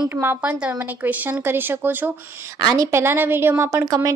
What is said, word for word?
કમેન્ટમાં પણ તમે મને ક્વેશ્ચન કરી શકો છો. આની પહેલાના વિડીયોમાં પણ કમેન્ટ